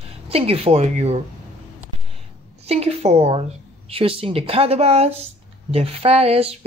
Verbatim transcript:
Thank you for your Thank you for choosing the Cardabas, the fairest